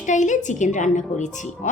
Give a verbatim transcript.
স্টাইলে চিকেন রান্না করেছি।